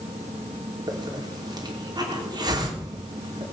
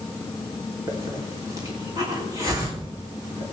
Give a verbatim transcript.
(no speech)